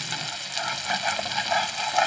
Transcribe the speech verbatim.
(no speech)